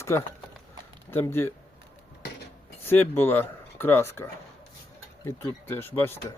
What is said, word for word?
там де цепь була, краска. І тут теж, бачите,